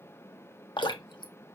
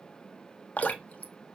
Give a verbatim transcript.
(no speech)